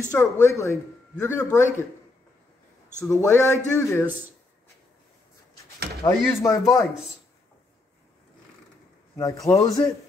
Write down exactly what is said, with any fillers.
you start wiggling, you're going to break it. So the way I do this, I use my vise. And I close it.